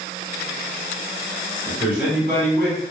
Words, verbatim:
If there's anybody with